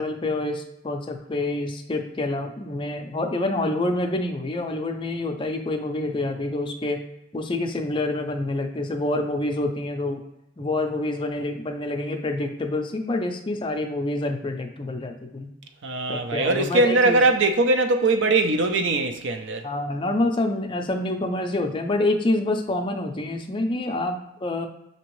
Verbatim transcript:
Level पे और इस कॉन्सेप्ट पे स्क्रिप्ट के अलावा में, और इवन हॉलीवुड में भी नहीं हुई है। हॉलीवुड में ये होता है कि कोई मूवी हिट हो जाती है तो उसके उसी के सिमिलर में बनने लगते हैं। जैसे वॉर मूवीज होती हैं तो वॉर मूवीज बने बनने लगेंगे प्रेडिक्टेबल सी, बट इसकी सारी मूवीज अनप्रेडिक्टेबल रहती थी। हाँ भाई, और इसके अंदर अगर आप देखोगे ना तो कोई बड़े हीरो भी नहीं है इसके अंदर। हाँ, नॉर्मल सब सब न्यू कमर्स ही होते हैं। बट एक चीज़ बस कॉमन होती है इसमें कि आप